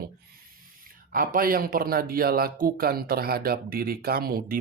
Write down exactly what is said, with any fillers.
Apa yang pernah dia lakukan terhadap diri kamu di